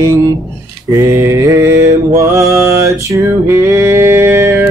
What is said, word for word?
In what you hear.